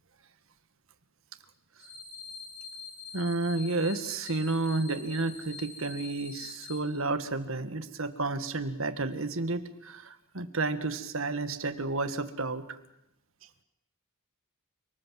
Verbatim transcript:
Uh, yes, you know, the inner critic can be so loud sometimes. It's a constant battle, isn't it? Uh, trying to silence that voice of doubt.